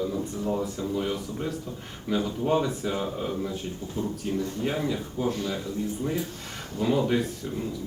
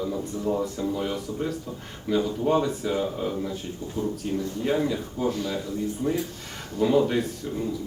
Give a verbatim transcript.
Надсилалися мною особисто, вони готувалися, значить, по корупційних діяннях. Кожне із них, воно десь